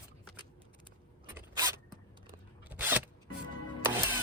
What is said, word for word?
(no speech)